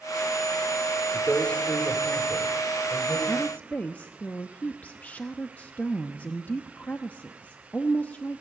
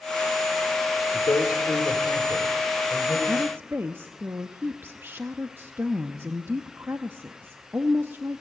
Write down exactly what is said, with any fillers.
Ghostly the Hamper, and At its then base, there are heaps of shattered stones and deep crevices, almost like